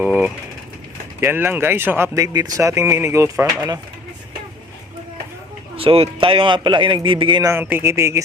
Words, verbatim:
So, yan lang guys yung update dito sa ating mini goat farm. Ano? So, tayo nga pala ay nagbibigay ng tiki-tiki